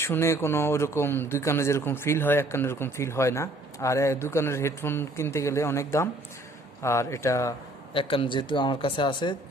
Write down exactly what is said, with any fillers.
শুনে কোনো ওরকম দুই কানে যেরকম ফিল হয় এক কানে এরকম ফিল হয় না। আর দুই কানের হেডফোন কিনতে গেলে অনেক দাম, আর এটা এক কানে যেহেতু আমার কাছে আছে